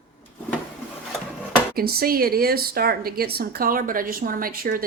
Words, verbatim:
You can see it is starting to get some color, but I just want to make sure that